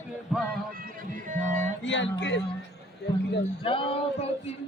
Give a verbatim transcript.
भाग्य